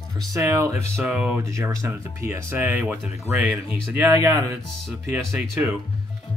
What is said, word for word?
for sale? If so, did you ever send it to P S A? What did it grade? And he said, yeah, I got it. It's a P S A two.